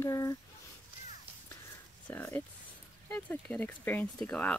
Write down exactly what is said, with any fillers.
So it's it's a good experience to go out